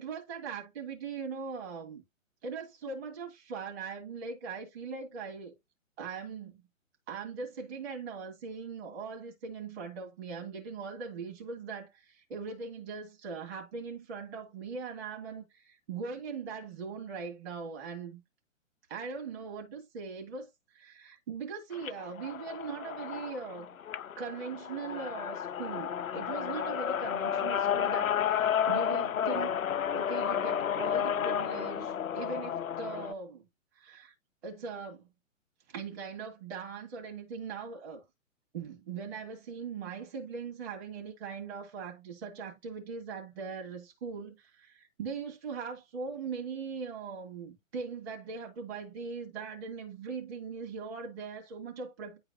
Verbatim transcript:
it was that activity, you know, um, it was so much of fun. I'm like, I feel like I, I'm, I'm just sitting and uh, seeing all this thing in front of me. I'm getting all the visuals that everything is just uh, happening in front of me, and I'm um, going in that zone right now. And I don't know what to say. It was because see, uh, we were not a very uh, conventional uh, school. It was not a very conventional school that you will think, okay, you get all the privilege, even if the it's a any kind of dance or anything. Now, uh, when I was seeing my siblings having any kind of act- such activities at their school, they used to have so many um, things that they have to buy this, that, and everything is here, there, so much of prep